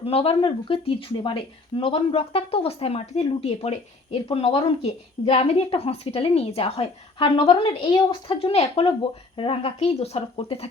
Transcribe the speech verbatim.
নবারুণের বুকে তীর ছুঁড়ে মারে। নবারুণ রক্তাক্ত অবস্থায় মাটিতে লুটিয়ে পড়ে। এরপর নবারুণকে গ্রামেরই একটা হসপিটালে নিয়ে যাওয়া হয়। আর নবারুণের এই অবস্থার জন্য একলব্য রাঙ্গাকেই দোষারোপ করতে থাকে।